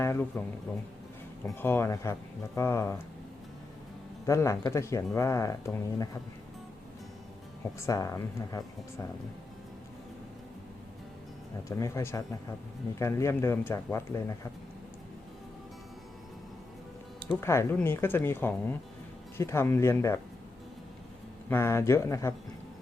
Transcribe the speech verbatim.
รูปหลวงหลวงหลวงพ่อนะครับแล้วก็ด้านหลังก็จะเขียนว่าตรงนี้นะครับหกสามนะครับหกสามอาจจะไม่ค่อยชัดนะครับมีการเลี่ยมเดิมจากวัดเลยนะครับรูปถ่ายรุ่นนี้ก็จะมีของที่ทำเรียนแบบมาเยอะนะครับ